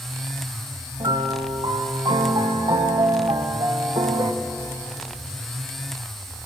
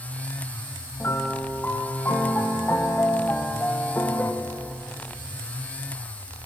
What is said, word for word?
(no speech)